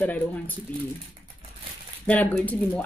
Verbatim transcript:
that I don't want to be, that I'm going to be more